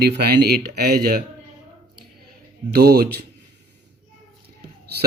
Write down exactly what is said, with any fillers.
define it as a those